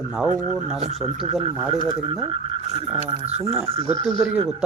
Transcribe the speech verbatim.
ನಾವು ನಮ್ಮ ಸ್ವಂತದಲ್ಲಿ ಮಾಡಿರೋದ್ರಿಂದ ಸುಮ್ಮನೆ ಗೊತ್ತಿಲ್ಲದವರಿಗೆ ಗೊತ್ತಾಗ